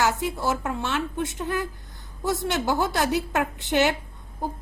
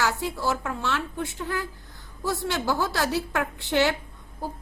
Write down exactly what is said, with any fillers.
ऐतिहासिक और प्रमाण पुष्ट हैं। उसमें बहुत अधिक प्रक्षेप